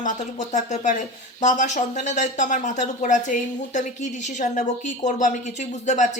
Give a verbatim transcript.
মাথার উপর থাকতে পারে, বা আমার সন্তানের দায়িত্ব আমার মাথার উপর আছে, এই মুহূর্তে আমি কী ডিসিশন নেবো, কী করবো আমি কিছুই বুঝতে পারছি